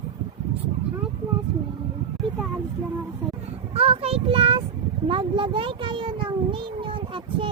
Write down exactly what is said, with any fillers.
Hi classmate. Kita, alis lang ako sa'yo. Okay class, maglagay kayo ng name yun at